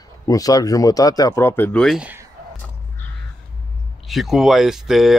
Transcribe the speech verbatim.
un sac jumătate, aproape doi. Și cuva este